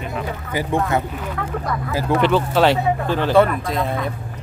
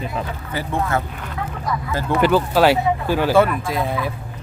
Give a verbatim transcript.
เฟซบุ๊กครับเฟซบุ๊กเฟซบุ๊กอะไรขึ้นมาเลยต้น เจ อาร์ เอส